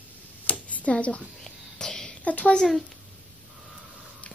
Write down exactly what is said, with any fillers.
C'était adorable. La troisième